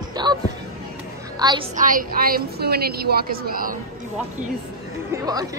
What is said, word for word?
Stop. I, I, I am fluent in Ewok as well. Ewokese. Ewok.